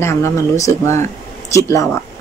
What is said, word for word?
ทำแล้วมันรู้สึกว่าจิตเราอะ